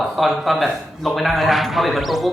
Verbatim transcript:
ตอนตอนแบบลงไปนั่งเลยนะพอเปิดประตูปุ๊บ